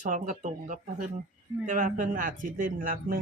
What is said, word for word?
สองก็ตรงกับเพิ่นแต่ว่าเพิ่นอาจสิเล่นหลักหนึ่ง